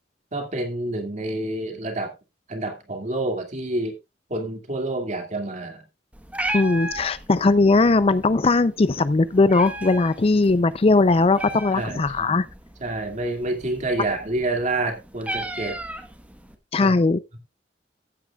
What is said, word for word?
ก็เป็น หนึ่ง ในระดับ อันดับของโลกอะที่คนทั่วโลกอยากจะมา อืมแต่คราวเนี้ยมันต้องสร้างจิตสำนึกด้วยเนาะเวลาที่มาเที่ยวแล้วเราก็ต้องรักษาใช่ใช่ไม่ไม่ทิ้งขยะเรี่ยราดควรจะเก็บคใช่ วร